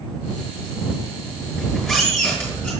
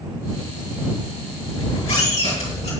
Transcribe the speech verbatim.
(no speech)